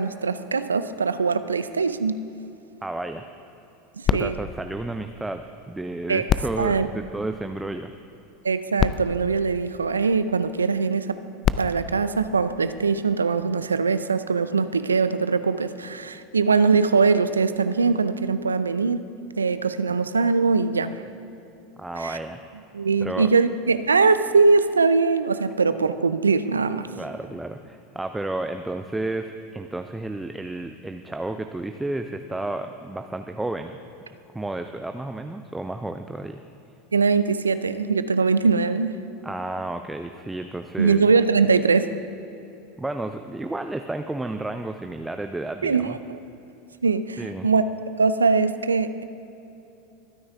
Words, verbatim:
nuestras casas para jugar PlayStation. Ah, vaya. Sí. O sea, salió una amistad de, de, todo, de todo ese embrollo. Exacto, mi novio le dijo, hey, cuando quieras vienes a, para la casa, jugamos PlayStation, tomamos unas cervezas, comemos unos piqueos, no te preocupes. Igual nos dijo él, ustedes también, cuando quieran puedan venir, eh, cocinamos algo y ya. Ah, vaya. Y, pero... y yo dije, ah, sí, está bien. O sea, pero por cumplir nada más. Claro, claro. Ah, pero entonces, entonces el, el, el chavo que tú dices está bastante joven. ¿Como de su edad más o menos? ¿O más joven todavía? Tiene veintisiete, yo tengo veintinueve. Ah, ok, sí, entonces... Mi novio treinta y tres. Bueno, igual están como en rangos similares de edad, digamos. Sí, sí. Bueno, la cosa es que